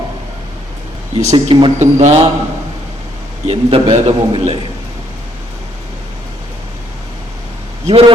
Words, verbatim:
இசைக்கு மட்டும்தான் எந்த பேதமும் இல்லை. இவர்